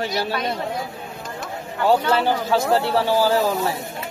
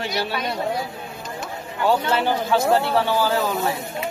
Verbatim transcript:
offline और खास का दीवाना वाले ऑनलाइन